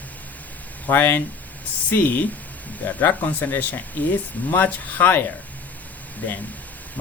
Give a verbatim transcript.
When C, the drug concentration is much higher than